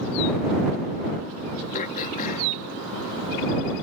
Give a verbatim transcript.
(no speech)